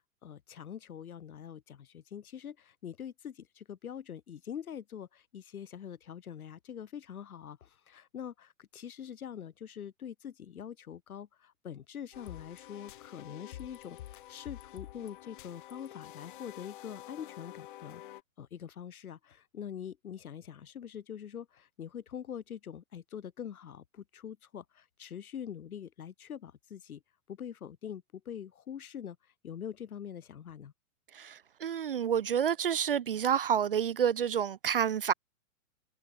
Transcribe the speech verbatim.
呃，强求要拿到奖学金，其实你对自己的这个标准已经在做一些小小的调整了呀，这个非常好啊。那其实是这样的，就是对自己要求高，本质上来说可能是一种试图用这个方法来获得一个安全感的呃，一个方式啊。那你你想一想啊，是不是就是说你会通过这种，哎，做得更好，不出错，持续努力来确保自己不被否定、不被忽视呢？有没有这方面的想法呢？嗯，我觉得这是比较好的一个这种看法。